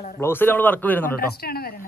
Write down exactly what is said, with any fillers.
ബ്ലൗസിൽ നമ്മൾ വർക്ക് വരുന്നുണ്ട് കേട്ടോ.